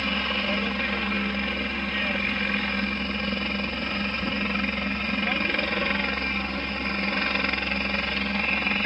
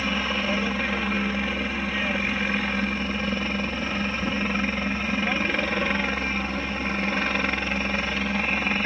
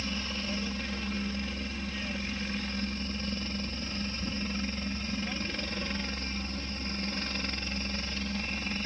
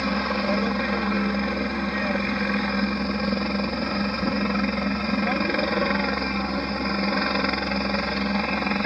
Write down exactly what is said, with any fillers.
(no speech)